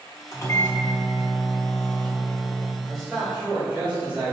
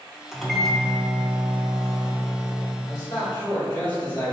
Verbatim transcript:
I stopped short just as I